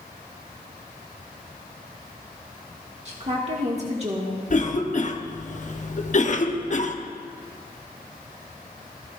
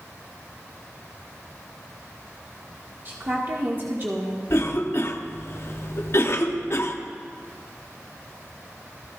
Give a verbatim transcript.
She clapped her hands for joy.